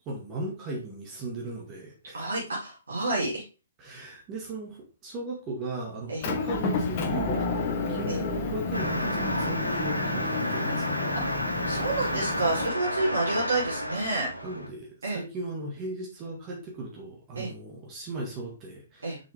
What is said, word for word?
この真向かいに住んでるので、はい、あ、はい。で、その小学校が、あの、え、放課後のその、基本語学え、の全然よく決まってるんですよ。あ、そうなんですか。それは随分ありがたいですね。なので、最え、近はあの平日は帰ってくると、あえ、の、姉妹揃って、え、